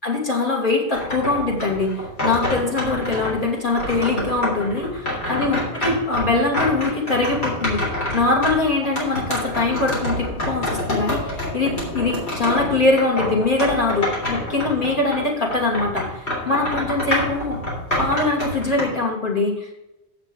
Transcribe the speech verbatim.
అది చాలా వెయిట్ తక్కువగా ఉండిద్దండి. నాకు తెలిసినంత వరకు ఎలా ఉండిద్దంటే చాలా తేలికగా ఉంటుంది. అది ఉత్తి ఆహ్, బెల్లం కూడా ఊరికే కరిగిపోతుంది. నార్మల్‌గా ఏంటంటే మనకు కాస్త టైం పడుతుంది తిప్పుకోవాల్సొస్తుంది గానీ, ఇది ఇది చాలా క్లియర్‌గా ఉండిద్ది. మీగడ రాదు. ముఖ్యంగా మీగడ అనేది కట్టదనమాట. మనం కొంచెం సేపు పాలు గనక ఫ్రిడ్జ్‌లో పెట్టామనుకోండి